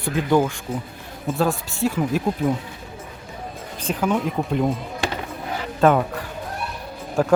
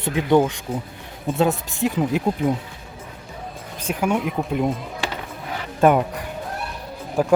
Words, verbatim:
Собі дошку. От зараз психну і куплю. Психану і куплю. Так.